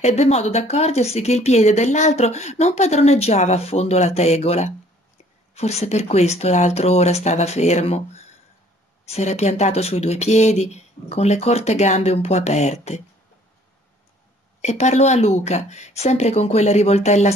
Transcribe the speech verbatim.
ebbe modo d'accorgersi che il piede dell'altro non padroneggiava a fondo la tegola. Forse per questo l'altro ora stava fermo. S'era piantato sui due piedi, con le corte gambe un po' aperte. E parlò a Luca, sempre con quella rivoltella